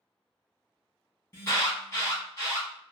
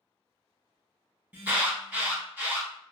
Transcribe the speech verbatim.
(no speech)